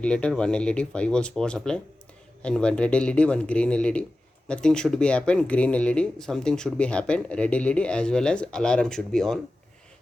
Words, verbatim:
regulator, one L E D, five volts power supply, and one red L E D, one green L E D. Nothing should be happened. Green L E D, something should be happened. Red L E D as well as alarm should be on.